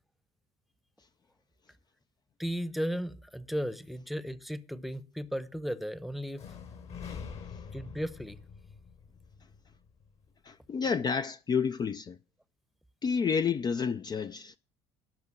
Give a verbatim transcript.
Tea doesn't judge, it just exists to bring people together, only if it briefly. Yeah, that's beautifully said. Tea really doesn't judge.